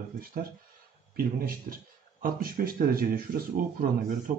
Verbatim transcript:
arkadaşlar. bir buna eşittir. altmış beş derecede şurası U kuralına göre toplam